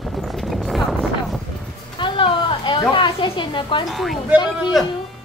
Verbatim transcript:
Hello， Elda， 谢谢你的关注 ，Thank you。